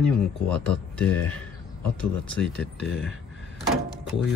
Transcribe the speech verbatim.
にもこう当たって跡がついてて、こういう